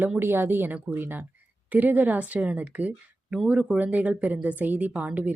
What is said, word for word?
சொல்ல முடியாது என கூறினான். திருதராஷ்டிரனுக்கு நூறு குழந்தைகள் பிறந்த செய்தி பாண்டுவிற்கு